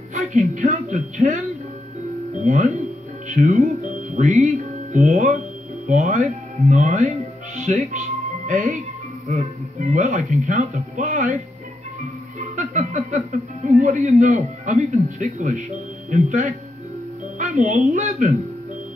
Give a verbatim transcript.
I can count to ten. One, two, three, four, five, nine, six, eight. Uh, well, I can count to five. What do you know? I'm even ticklish. In fact, I'm all living.